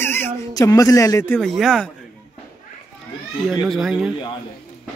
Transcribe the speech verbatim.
चम्मच ले लेते भैया। ये अनुज भाई हैं।